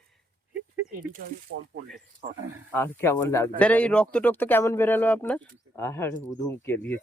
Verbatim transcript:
আর কেমন লাগবে স্যার? এই রক্ত টক্ত কেমন বেরোলো আপনার? আর উধুম কে দিয়ে